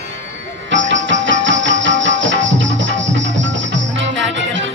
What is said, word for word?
(no speech)